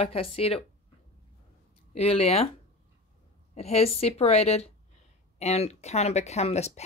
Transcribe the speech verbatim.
like I said earlier, it has separated and kind of become this